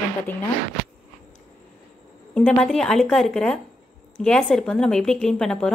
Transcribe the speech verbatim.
பார்த்தீங்கன்னா இந்த மாதிரி அழுக்காக இருக்கிற கேஸ் அடுப்பு வந்து நம்ம எப்படி க்ளீன் பண்ண போகிறோம்